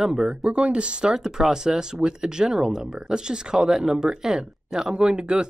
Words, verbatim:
number, we're going to start the process with a general number. Let's just call that number n. Now I'm going to go